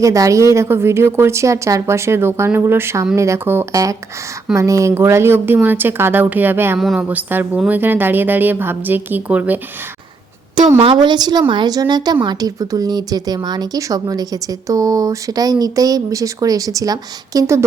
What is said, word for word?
দাঁড়িয়েই দেখো ভিডিও করছি আর চারপাশের দোকানগুলোর সামনে দেখো এক মানে গোড়ালি অবধি মনে হচ্ছে কাদা উঠে যাবে এমন অবস্থা। আর বোনু এখানে দাঁড়িয়ে দাঁড়িয়ে ভাবছে কি করবে। তো মা বলেছিল মায়ের জন্য একটা মাটির পুতুল নিয়ে যেতে, মা নাকি স্বপ্ন দেখেছে, তো সেটাই নিতেই বিশেষ করে এসেছিলাম। কিন্তু